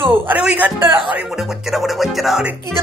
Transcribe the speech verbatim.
আরে ওই গানটা আরে মনে পড়ছে না মনে পড়ছে না আরে কি